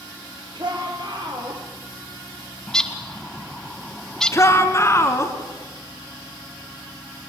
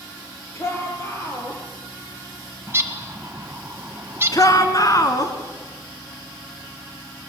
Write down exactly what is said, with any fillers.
Come on! Come on!